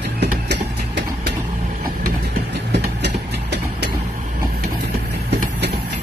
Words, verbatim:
(no speech)